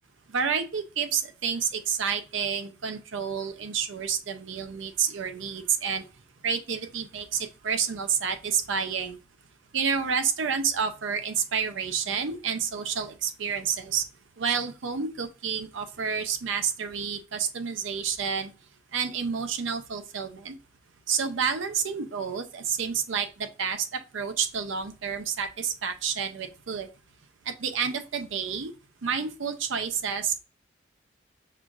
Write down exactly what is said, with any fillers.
Variety keeps things exciting, control ensures the meal meets your needs, and creativity makes it personal satisfying. You know, restaurants offer inspiration and social experiences, while home cooking offers mastery, customization, and emotional fulfillment. So, balancing both seems like the best approach to long term satisfaction with food. At the end of the day, mindful choices